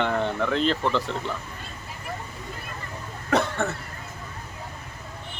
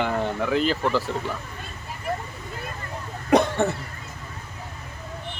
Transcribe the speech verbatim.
நிறைய ஃபோட்டோஸ் எடுக்கலாம்.